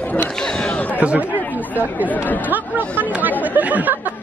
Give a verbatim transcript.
Because we talk real funny like